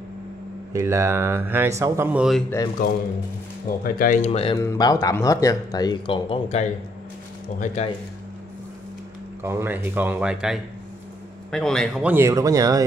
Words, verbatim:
thì là hai sáu tám mươi. Đây em còn một hai cây nhưng mà em báo tạm hết nha, tại vì còn có một cây, còn hai cây, còn này thì còn vài cây. Mấy con này không có nhiều đâu cả nhà ơi.